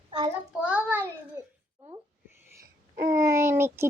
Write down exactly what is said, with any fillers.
அதெல்லாம் போவாது. இன்னைக்கு